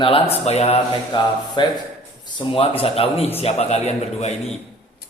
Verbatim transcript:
Kenalan supaya make up fact semua bisa tahu nih siapa kalian berdua ini.